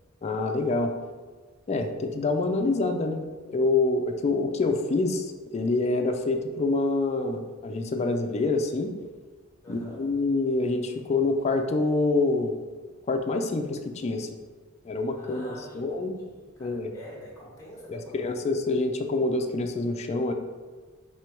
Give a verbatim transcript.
Ah, legal. É, tem que dar uma analisada, né? Eu, é que o, o que eu fiz, ele era feito por uma agência brasileira, assim, Aham. e a gente ficou no quarto, quarto mais simples que tinha, assim. Era uma cama Ah, só, entendi. Cara, é, é, daí compensa, e daí as compensa. crianças, a gente acomodou as crianças no chão,